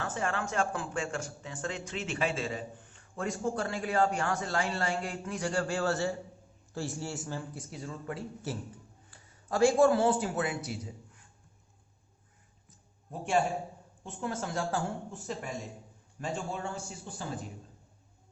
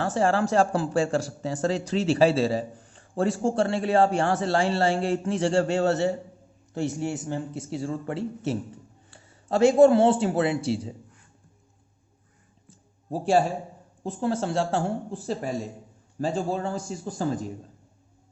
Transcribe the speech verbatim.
यहाँ से आराम से आप कंपेयर कर सकते हैं। सर ये थ्री दिखाई दे रहा है और इसको करने के लिए आप यहाँ से लाइन लाएंगे, इतनी जगह बेवजह, तो इसलिए इसमें हम किसकी ज़रूरत पड़ी, किंग की। अब एक और मोस्ट इंपॉर्टेंट चीज़ है, वो क्या है उसको मैं समझाता हूँ। उससे पहले मैं जो बोल रहा हूँ इस चीज़ को समझिएगा।